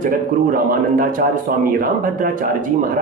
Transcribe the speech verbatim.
जगतगुरु Ramanandacharya स्वामी Rambhadracharya जी महाराज